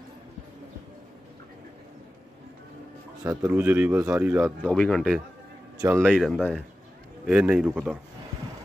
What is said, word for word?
Sutlej river सारी रात चौबी घंटे चलता ही रहता है, ये नहीं रुकता।